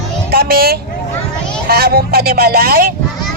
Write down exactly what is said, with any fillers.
Kami, haamong panimalay,